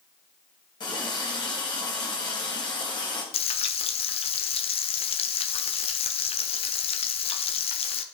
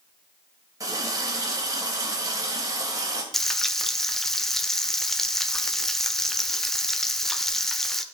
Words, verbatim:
(no speech)